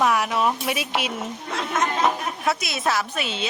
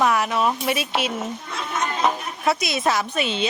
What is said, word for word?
ปลาเนาะไม่ได้กินข้าวจี่สามสี